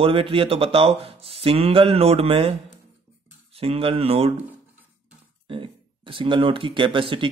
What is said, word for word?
laboratory है, तो बताओ सिंगल नोड में सिंगल नोड सिंगल नोड की कैपेसिटी